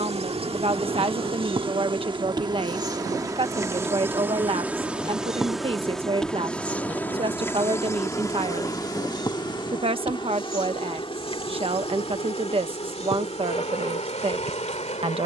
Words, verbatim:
almond about the size of the meat over which it will be laid, cutting it where it overlaps and putting the pieces where it laps, so as to cover the meat entirely. Prepare some hard-boiled eggs, shell and cut into discs one third of an inch thick.